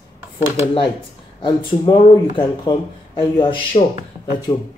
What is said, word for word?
for the light, and tomorrow you can come and you are sure that your